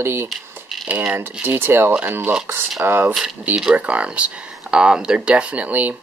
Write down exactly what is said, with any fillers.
and detail and looks of the brick arms. Um, they're definitely